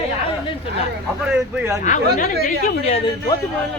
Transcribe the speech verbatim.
அப்புறம் ஜெயிக்க முடியாது.